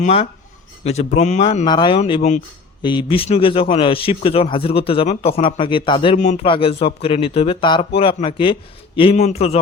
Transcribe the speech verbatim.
ব্রহ্মা এই যে ব্রহ্মা নারায়ণ এবং এই বিষ্ণুকে যখন শিবকে যখন হাজির করতে যাবেন তখন আপনাকে তাদের মন্ত্র আগে জপ করে নিতে হবে, তারপরে আপনাকে এই মন্ত্র জপ